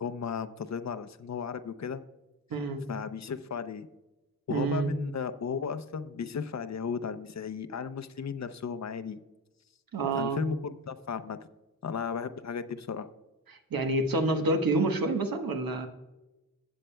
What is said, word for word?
هم مطلعينه على أساس إن هو عربي وكده، امم فبيسفوا عليه. وهو بقى من امم وهو أصلا بيسف على اليهود، على المسيحيين، على المسلمين نفسهم عادي. فالفيلم اه كله تحفة عامة. أنا بحب الحاجات دي بصراحة. يعني يتصنف دارك هيومر شويه مثلا ولا؟